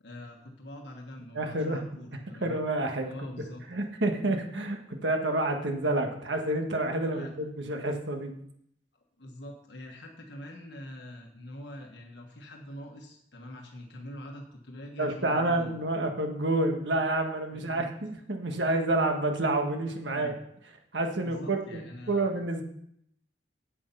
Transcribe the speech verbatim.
آه كنت بقعد على جنب ما كنتش بلعب اخر كورة اخر بصراحة. واحد اه كنت. بالظبط. كنت اخر واحد تنزلها، كنت حاسس ان انت الوحيد اللي ما لا بتحبش الحصه دي. بالظبط، يعني حتى كمان آه ان هو يعني لو في حد ناقص تمام عشان يكملوا عدد كنت باجي طب اشوط تعالى الجون. نوقف الجول. لا يا عم انا مش عايز. بالظبط. مش عايز العب، ما تلعبونيش معاك. حاسس ان الكوره بالظبط يعني الكوره انا بالنسبه